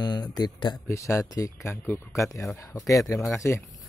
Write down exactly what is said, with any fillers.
tidak bisa diganggu gugat ya. Oke, terima kasih.